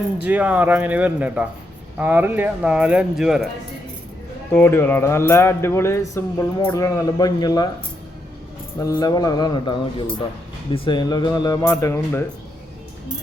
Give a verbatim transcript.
അഞ്ച് ആറ് അങ്ങനെ വരുന്നത് കേട്ടോ. ആറില്ല, നാല് അഞ്ച് വരെ തോടി വളമാണ്. നല്ല അടിപൊളി സിമ്പിൾ മോഡലാണ്. നല്ല ഭംഗിയുള്ള നല്ല വളകളാണ് കേട്ടോ. നോക്കിയുള്ളൂ കേട്ടോ. ഡിസൈനിലൊക്കെ നല്ല മാറ്റങ്ങളുണ്ട്.